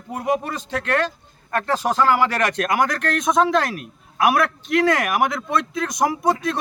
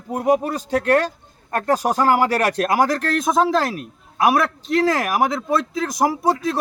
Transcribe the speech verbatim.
পূর্বপুরুষ থেকে একটা শ্মশান আমাদের আছে, আমাদেরকে এই শ্মশান দেয়নি, আমরা কিনে আমাদের পৈতৃক সম্পত্তি